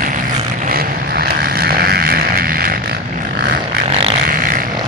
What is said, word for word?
(no speech)